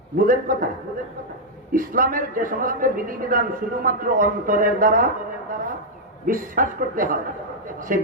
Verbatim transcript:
বুঝেন কথা? ইসলামের যে সমস্ত বিধিবিধান শুধুমাত্র অন্তরের দ্বারা বিশ্বাস করতে হয়, সে